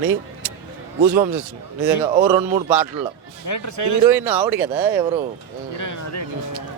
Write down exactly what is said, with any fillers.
Goose bumps వచ్చింది నిజంగా. ఓ రెండు మూడు పాటల్లో హీరోయిన్ ఆవిడ కదా ఎవరు